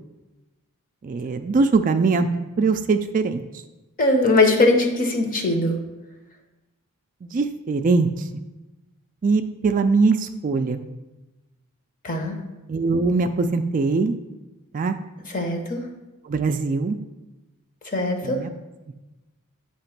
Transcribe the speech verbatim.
Eh, do julgamento por eu ser diferente. Hã, mas diferente em que sentido? Diferente e pela minha escolha. Tá. Eu me aposentei, tá, Certo. no Brasil, eu me Certo. aposentei.